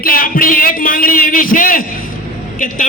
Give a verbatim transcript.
એટલે આપણી એક માંગણી એવી છે કે